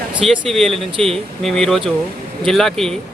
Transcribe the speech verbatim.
సిఎస్సివిఎల్ నుంచి మేము ఈరోజు జిల్లాకి